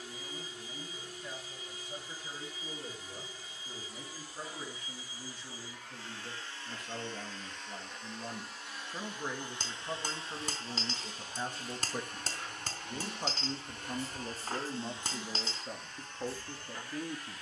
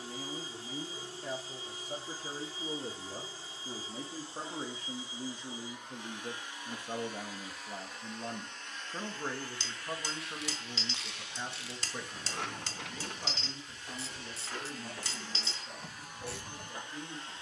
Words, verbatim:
namely the Windsor Castle as secretary to Olivia, who is making preparations leisurely to leave it and settle down in a flat in London. Colonel Grey was recovering from his wounds with a passable quickness. James Hutchins had come to look very much as though his coat was being